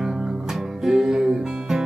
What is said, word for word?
(no speech)